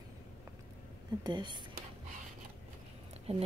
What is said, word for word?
the disc.